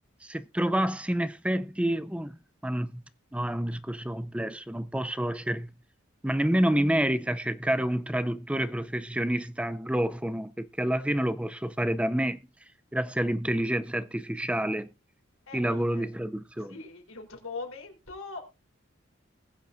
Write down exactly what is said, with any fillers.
Se trovassi in effetti un... ma n- no, è un discorso complesso, non posso cercare, ma nemmeno mi merita cercare un traduttore professionista anglofono, perché alla fine lo posso fare da me, grazie all'intelligenza artificiale, il lavoro di Eh, traduzione. sì, in un primo momento